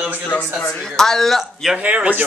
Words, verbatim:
I love your hair is